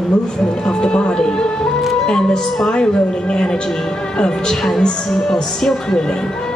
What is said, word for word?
movement of the body and the spiraling energy of Chanxi or silk relay.